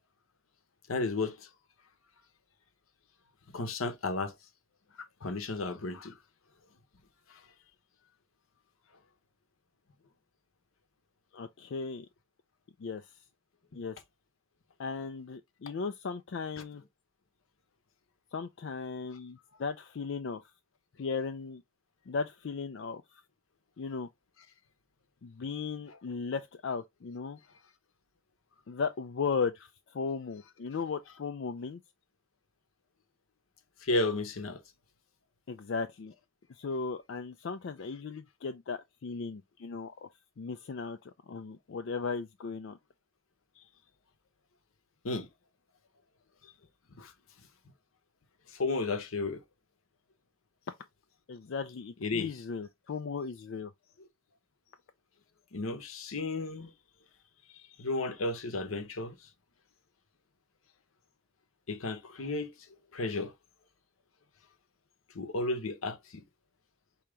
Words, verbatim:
That is what constant alert conditions our brain to. Okay. Yes. Yes. And you know, sometimes, sometimes that feeling of fearing, that feeling of, you know, being left out, you know, that word FOMO. You know what FOMO means? Fear of missing out. Exactly. So, and sometimes I usually get that feeling, you know, of missing out on whatever is going on. Hmm. FOMO is actually real. Exactly. It It is is. real. FOMO is real. You know, seeing everyone else's adventures, it can create pressure to always be active.